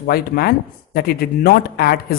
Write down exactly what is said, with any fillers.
white man that he did not add his